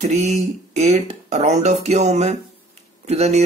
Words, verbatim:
three eight round of किया हूं मैं टू द